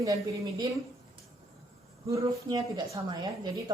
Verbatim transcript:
dan pirimidin hurufnya tidak sama ya. Jadi